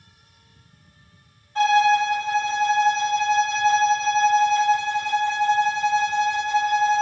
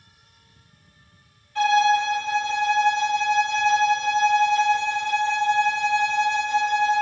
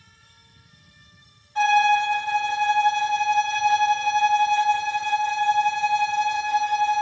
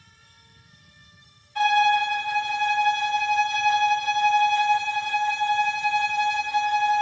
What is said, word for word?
(no speech)